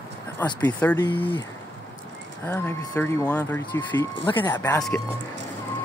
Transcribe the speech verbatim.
That must be thirty, uh, maybe thirty-one, thirty-two feet. Look at that basket.